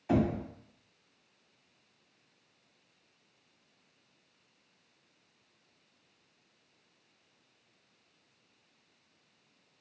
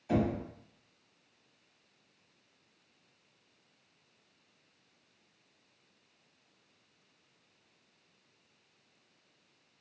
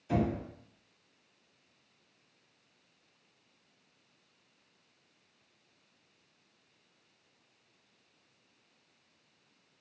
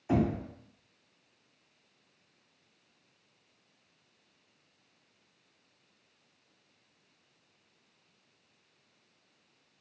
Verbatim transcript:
(no speech)